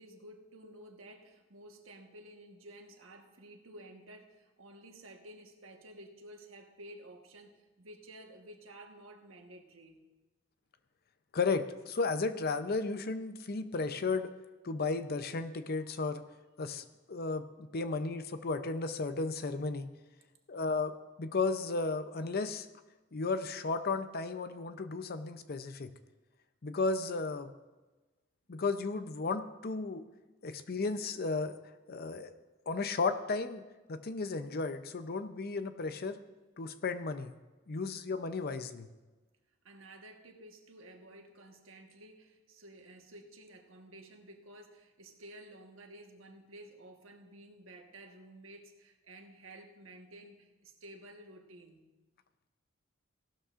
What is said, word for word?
It's good to know that most temples in Jains are free to enter. Only certain special rituals have paid options, which are which are not mandatory. Correct. So, as a traveler, you shouldn't feel pressured to buy darshan tickets or uh, s- uh, pay money for to attend a certain ceremony, uh, because uh, unless you are short on time or you want to do something specific, because uh, because you would want to experience uh, uh, on a short time, nothing is enjoyed. So, don't be in a pressure to spend money. Use your money wisely. Another tip is to avoid constantly swi- uh, switching accommodation because stay longer is one place often being better roommates and help maintain stable routine.